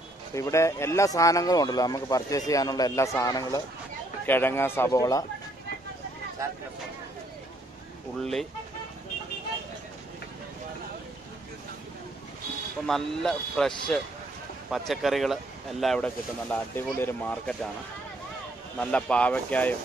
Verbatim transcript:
ഇവിടെ എല്ലാ സാധനങ്ങളും ഉണ്ടല്ലോ, നമുക്ക് പർച്ചേസ് ചെയ്യാനുള്ള എല്ലാ സാധനങ്ങളും. കിഴങ്ങ്, സബോള, ഉള്ളി. അപ്പോൾ നല്ല ഫ്രഷ് പച്ചക്കറികൾ എല്ലാം ഇവിടെ കിട്ടും. നല്ല അടിപൊളി ഒരു മാർക്കറ്റാണ്. നല്ല പാവയ്ക്കായും